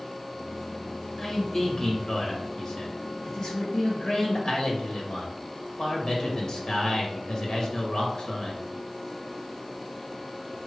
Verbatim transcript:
I'm thinking, Flora, he said, that this would be a grand island to live on. Far better than Sky because it has no rocks on it.